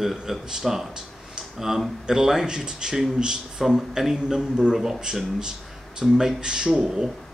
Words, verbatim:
at the start. Um, it allows you to choose from any number of options to make sure